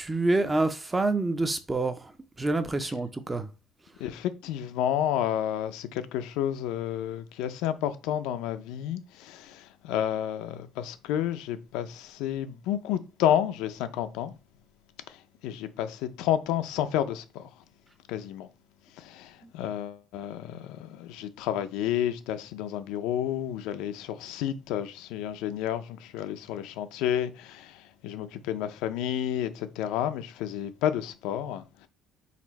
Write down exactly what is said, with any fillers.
Tu es un fan de sport, j'ai l'impression en tout cas. Effectivement, euh, c'est quelque chose euh, qui est assez important dans ma vie euh, parce que j'ai passé beaucoup de temps, j'ai cinquante ans, et j'ai passé trente ans sans faire de sport, quasiment. Euh, euh, j'ai travaillé, j'étais assis dans un bureau où j'allais sur site, je suis ingénieur, donc je suis allé sur les chantiers et je m'occupais de ma famille, et cetera. Mais je faisais pas de sport.